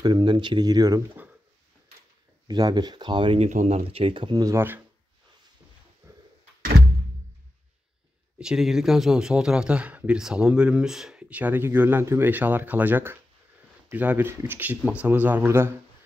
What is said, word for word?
bölümünden içeri giriyorum. Güzel bir kahverengi tonlarda çelik kapımız var. İçeri girdikten sonra sol tarafta bir salon bölümümüz. İçerideki görülen tüm eşyalar kalacak. Güzel bir üç kişilik masamız var burada.